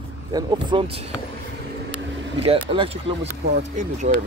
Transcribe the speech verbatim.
Then up front, you get electric limousine support in the driver's